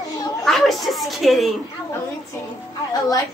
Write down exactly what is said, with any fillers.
I was just kidding. I like